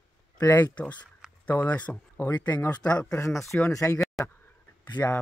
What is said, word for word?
pleitos, todo eso. Ahorita en otras naciones hay guerra, pues ya